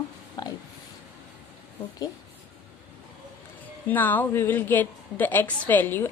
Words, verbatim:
five. Okay, now we will get the x value